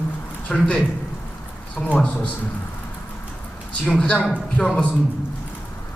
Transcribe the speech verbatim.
절대 성공할 수 없습니다. 지금 가장 필요한 것은